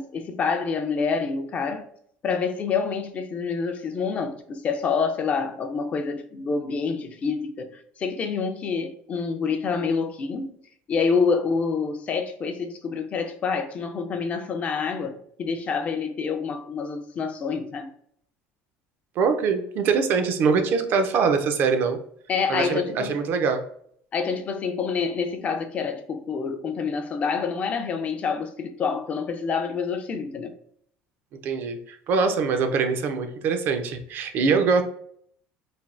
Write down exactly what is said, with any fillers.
esse padre, a mulher e o cara, pra ver se realmente precisa de exorcismo ou não. Tipo, se é só, sei lá, alguma coisa tipo, do ambiente, física. Sei que teve um que um guri tava meio louquinho, e aí o, o cético esse descobriu que era tipo, ah, tinha uma contaminação na água que deixava ele ter algumas alucinações, sabe? Pô, que interessante, assim, nunca tinha escutado falar dessa série, não. É, aí, achei, então, tipo, achei muito legal. Aí, então, tipo assim, como nesse caso aqui era, tipo, por contaminação da água, não era realmente algo espiritual, então não precisava de um exorcismo, entendeu? Entendi. Pô, nossa, mas é uma premissa muito interessante. E eu gosto